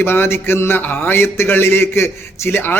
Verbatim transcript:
പ്രതിപാദിക്കുന്ന ആയത്തുകളിലേക്ക് ചില